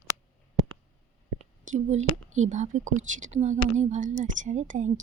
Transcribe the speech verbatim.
কি বললে? এইভাবে করছি তো তোমাকে অনেক ভালো লাগছে। আরে থ্যাংক ইউ।